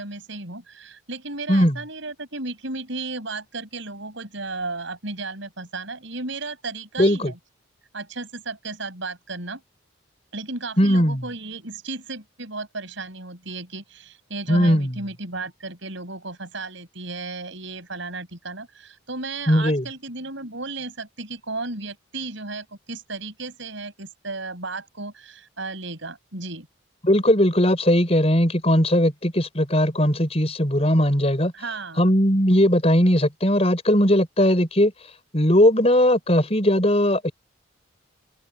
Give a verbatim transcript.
में से ही हूँ। लेकिन मेरा हुँ, ऐसा नहीं रहता कि मीठी-मीठी बात करके लोगों को ज अपने जाल में फँसाना, ये मेरा तरीका ही बिल्कुल। है, अच्छे से सबके साथ बात करना। लेकिन काफ़ी लोगों को हुँ, ये इस चीज़ से भी बहुत परेशानी होती है कि ये जो है हुँ, मीठी-मीठी बात करके लोगों को फँसा लेती है, ये फलाना-ठिकाना। तो मैं जी। आजकल के दिनों में बोल नहीं सकती कि कौन व्यक्ति जो है को किस तरीके से है, किस त बात को अ, लेगा। जी। बिल्कुल, बिल्कुल, आप सही कह रहे हैं कि कौन-सा व्यक्ति किस प्रकार कौन-सी चीज़ से बुरा मान जाएगा, हाँ, हम ये बता ही नहीं सकते हैं और आजकल मुझे लगता है देखिए, लोग ना काफ़ी ज़्यादा